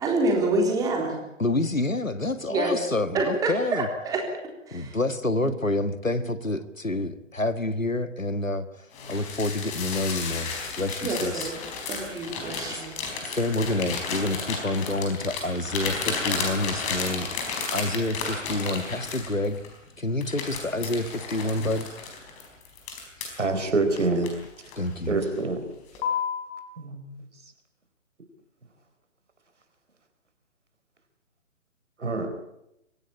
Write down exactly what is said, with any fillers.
I live in Louisiana. Louisiana, that's yes. awesome. Okay. Bless the Lord for you. I'm thankful to, to have you here, and uh, I look forward to getting to know you more. Bless you, sis. Fam, we're gonna we're gonna keep on going to Isaiah fifty-one this morning. Isaiah fifty-one. Pastor Greg, can you take us to Isaiah fifty-one, bud? I sure can. Thank you. There's the all right.